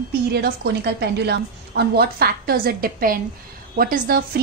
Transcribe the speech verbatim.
period of conical pendulum, on what factors it depend, what is the